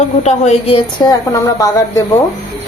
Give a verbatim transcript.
ঘুটা হয়ে গিয়েছে, এখন আমরা বাগার দেব।